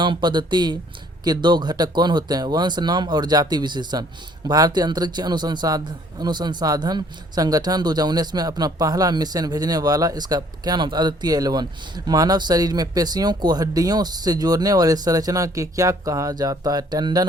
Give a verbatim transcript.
नाम पद्धति के दो घटक कौन होते हैं? वंश नाम और जाति विशेषण। भारतीय अंतरिक्ष अनुसंधान अनुसंधान संगठन दो हज़ार उन्नीस में अपना पहला मिशन भेजने वाला, इसका क्या नाम था? आदित्य इलेवन। मानव शरीर में पेशियों को हड्डियों से जोड़ने वाली संरचना के क्या कहा जाता है? टेंडन